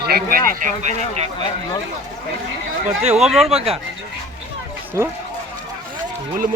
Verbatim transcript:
શાકભાજી શાકભાજી ઓમ રોડ બગા